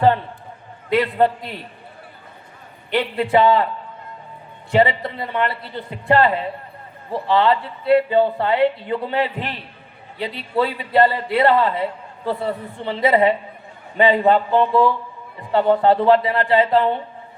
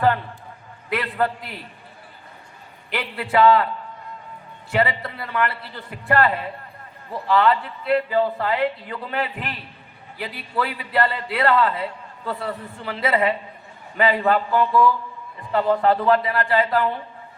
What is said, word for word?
देशभक्ति, एक विचार, चरित्र निर्माण की जो शिक्षा है वो आज के व्यावसायिक युग में भी यदि कोई विद्यालय दे रहा है तो सरस्वती शिशु मंदिर है। मैं अभिभावकों को इसका बहुत साधुवाद देना चाहता हूँ।